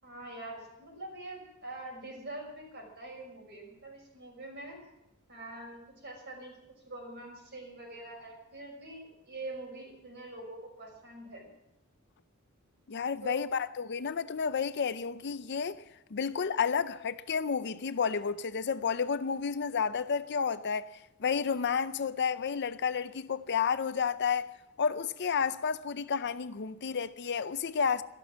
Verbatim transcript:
हाँ यार, मतलब ये डिजर्व भी करता है ये मूवी। मतलब इस मूवी में अ, कुछ ऐसा नहीं कि कुछ रोमांस सीन वगैरह है, फिर भी ये मूवी इतने लोगों को पसंद है। यार तो वही बात हो गई ना, मैं तुम्हें वही कह रही हूँ कि ये बिल्कुल अलग हटके मूवी थी बॉलीवुड से। जैसे बॉलीवुड मूवीज में ज्यादातर क्या होता है, वही रोमांस होता है, वही लड़का लड़की को प्यार हो जाता है और उसके आसपास पूरी कहानी घूमती रहती है, उसी के आस